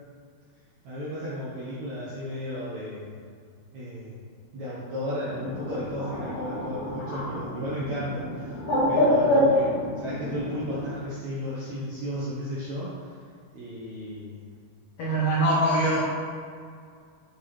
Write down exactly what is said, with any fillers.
A mí me pasa con películas así medio de, eh, de autor, un poco de tóxicas, como, como, como Chucky. Igual me encantan. Pero es como que, sabes que todo el público está re serio, re silencioso, qué sé yo. Y, Es verdad, no, no, yo